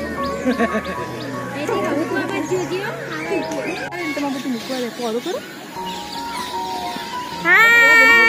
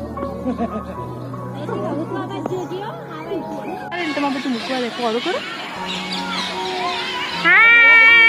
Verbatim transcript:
তোমার তুমি করে করো করো